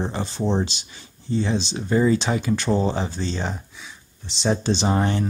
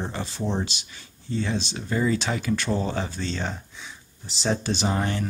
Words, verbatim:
of Ford's. He has very tight control of the, uh, the set design,